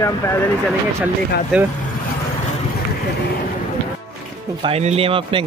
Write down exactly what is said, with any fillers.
हम पैदल ही चलेंगे छल्ले खाते हुए। तो फाइनली हम अपने